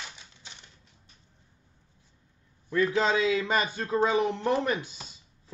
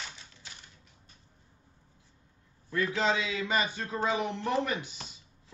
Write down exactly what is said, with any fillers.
We've got a Matt Zuccarello Moments